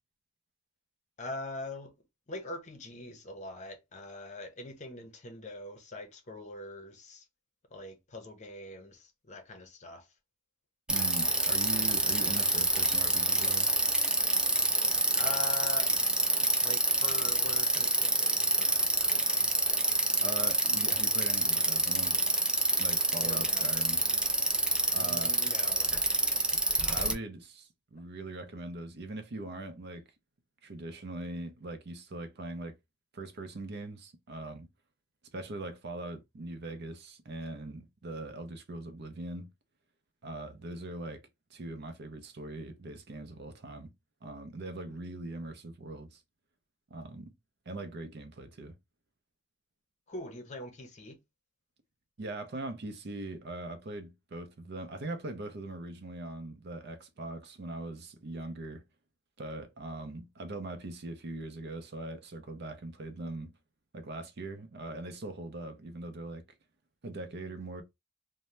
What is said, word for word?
Uh, like R P Gs a lot. Uh, anything Nintendo, side scrollers, like puzzle games, that kind of stuff. Mm. Are you are you into first person R P Gs at all? Uh, like for what are some, Uh, you, have you played any of the Bethesda ones? Like Fallout, no, Skyrim? Uh, no. I would s- really recommend those, even if you aren't like traditionally like used to like playing like first person games. Um, especially like Fallout New Vegas and the Elder Scrolls Oblivion. Uh, those are like two of my favorite story-based games of all time. Um, and they have like really immersive worlds. Um, and like great gameplay too. Cool. Do you play on P C? Yeah, I play on P C. Uh, I played both of them. I think I played both of them originally on the Xbox when I was younger, but um, I built my P C a few years ago, so I circled back and played them like last year, uh, and they still hold up, even though they're like a decade or more